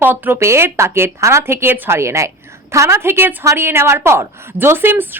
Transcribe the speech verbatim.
পত্র পেয়ে তাকে থানা থেকে ছাড়িয়ে নেয়। থানা থেকে ছাড়িয়ে নেওয়ার পর জসিম